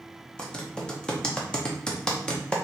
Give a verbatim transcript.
(no speech)